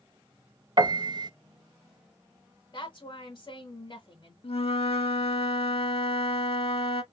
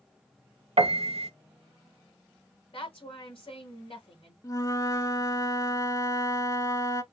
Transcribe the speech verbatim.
That's why I'm saying nothing.